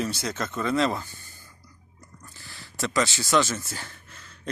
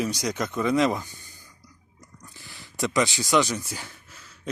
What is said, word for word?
Дивимося, яка коренева. Це перші саджанці.